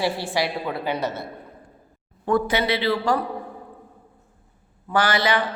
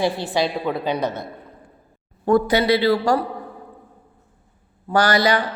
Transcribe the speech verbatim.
ഫീസായിട്ട് കൊടുക്കേണ്ടത്. ബുദ്ധൻ്റെ രൂപം, മാല,